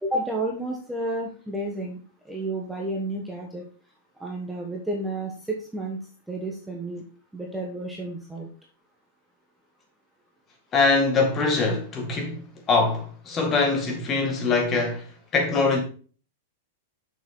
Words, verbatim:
It almost uh, dazing. You buy a new gadget, and uh, within uh, six months there is a new, better versions out. And the pressure to keep up. Sometimes it feels like a technology